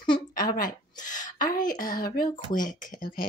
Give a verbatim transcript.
All right. All right. Uh, real quick. Okay.